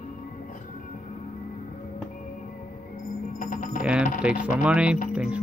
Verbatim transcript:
Yeah, thanks for money. Thanks.